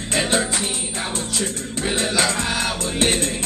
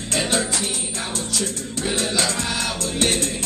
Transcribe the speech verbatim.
At thirteen, I was tripping, really learned how I was living.